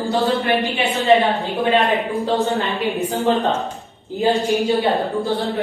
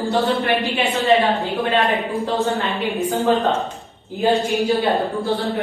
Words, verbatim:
two thousand twenty कैसे हो जाएगा, देखो मेरे आ गया टू थाउजेंड नाइनटीन दिसंबर था, ईयर चेंज हो गया तो टू थाउजेंड